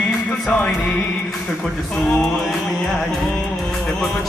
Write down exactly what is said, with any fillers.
ก็ซอยนี้เป็นคนจะสวยไม่ยากแต่คน